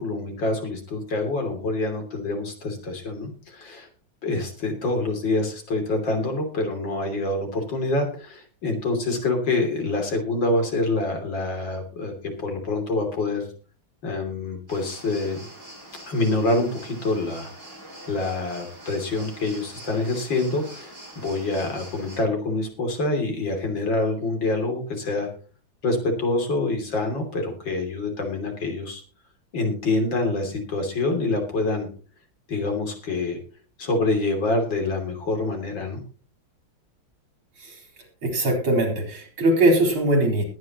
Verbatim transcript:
Como en cada solicitud que hago, a lo mejor ya no tendríamos esta situación, ¿no? Este, todos los días estoy tratándolo, pero no ha llegado la oportunidad. Entonces, creo que la segunda va a ser la la, eh, que por lo pronto va a poder, em, pues, eh, aminorar un poquito la la presión que ellos están ejerciendo. Voy a a comentarlo con mi esposa y y a generar algún diálogo que sea respetuoso y sano, pero que ayude también a que ellos entiendan la situación y la puedan, digamos que, sobrellevar de la mejor manera, ¿no? Exactamente. Creo que eso es un buen ini